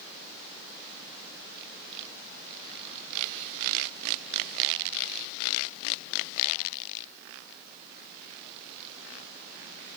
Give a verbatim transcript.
(no speech)